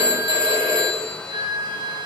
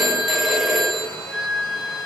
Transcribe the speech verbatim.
(no speech)